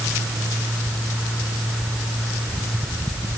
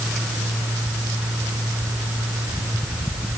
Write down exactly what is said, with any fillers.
(no speech)